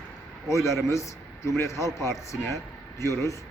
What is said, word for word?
oylarımız Cumhuriyet Halk Partisi'ne diyoruz.